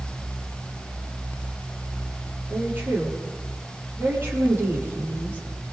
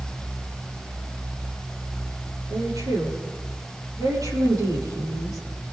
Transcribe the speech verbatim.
Very true. Very true indeed, Louise.